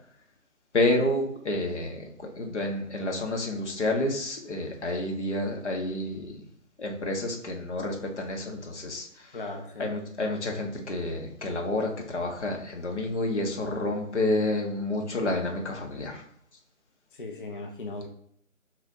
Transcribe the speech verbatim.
pero eh, en, en las zonas industriales eh, hay, día, hay empresas que no respetan eso, entonces claro, sí. hay, hay mucha gente que, que labora, que trabaja en domingo y eso rompe mucho la dinámica familiar. Sí, sí, me imagino.